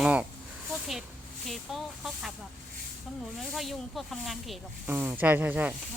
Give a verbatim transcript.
นอกพวกเขตเขตเขาเขาขับอ่ะตำรวจไม่ค่อยยุ่งพวกทำงานเขตหรอกอืมใช่ใช่ใช่